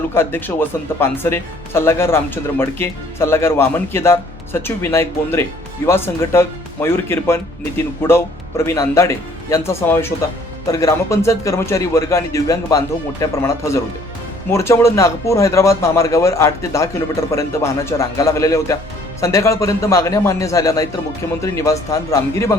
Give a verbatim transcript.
तालुका अध्यक्ष वसंत पानसरे, सल्लागार रामचंद्र मडके, सल्लागार वामन केदार, सचिव विनायक बोंद्रे, युवा संघटक मयूर किरपण, नितीन कुडव, प्रवीण अंदाडे यांचा समावेश होता. तर ग्रामपंचायत कर्मचारी वर्ग आणि दिव्यांग बांधव मोठ्या प्रमाणात हजर होते. मोर्चामुळे नागपूर हैदराबाद महामार्गावर आठ ते दहा किलोमीटर पर्यंत वाहनाच्या रांगा लागलेल्या होत्या. संध्याकाळपर्यंत मागण्या मान्य झाल्या नाही तर मुख्यमंत्री निवासस्थान रामगिरी